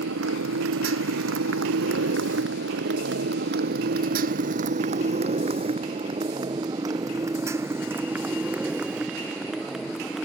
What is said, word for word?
(no speech)